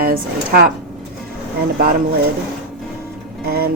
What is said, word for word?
has a top and a bottom lid, and